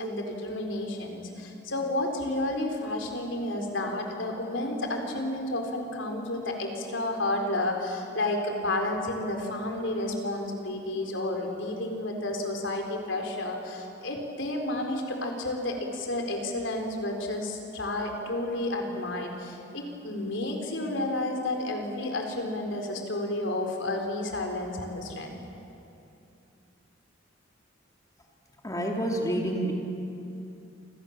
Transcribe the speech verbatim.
and the determinations. So what's really fascinating is that the women's achievements often comes with the extra hurdle, like balancing the family responsibilities or dealing with the society pressure. It they manage to achieve the ex- excellence, which is try, truly admired. It makes you realize that every achievement is a story of uh, resilience and the strength. I was reading